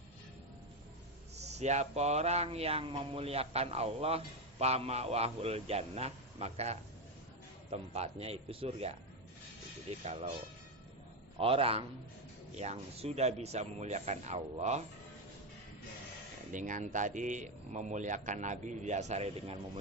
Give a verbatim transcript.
Siapa orang yang memuliakan Allah, fama'wahul jannah, maka tempatnya itu surga. Jadi kalau orang yang sudah bisa memuliakan Allah dengan tadi memuliakan Nabi didasari dengan memuliakan